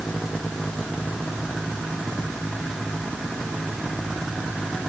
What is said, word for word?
(no speech)